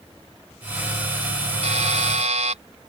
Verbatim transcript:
(no speech)